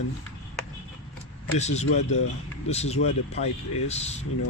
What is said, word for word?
And this is where the this is where the pipe is, you know.